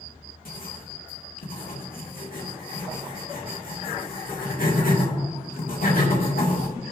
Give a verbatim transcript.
(no speech)